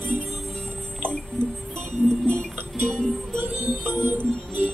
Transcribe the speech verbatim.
(no speech)